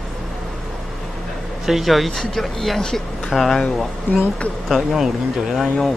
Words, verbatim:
所以就一次就一元线，可爱我英个的用五零九九三用。